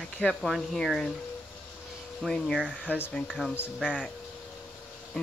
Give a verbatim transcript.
I kept on hearing, when your husband comes back.